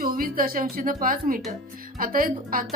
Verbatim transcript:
चोवीस दशांश पाच मीटर. आता आता